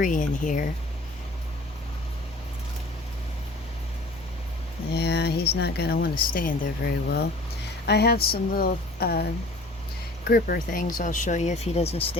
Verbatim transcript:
in here. Yeah, he's not going to want to stand there very well. I have some little uh, gripper things I'll show you if he doesn't stay.